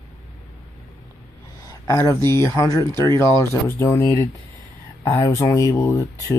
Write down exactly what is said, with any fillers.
Out of the one hundred thirty dollars that was donated, I was only able to